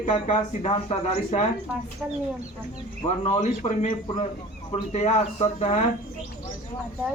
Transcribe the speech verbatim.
का, का सिद्धांत आधारित है? बर्नौली प्रमेय पूर्णतया सत्य है।